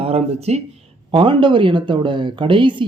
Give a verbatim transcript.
ஆரம்பித்து பாண்டவர் இனத்தோட கடைசி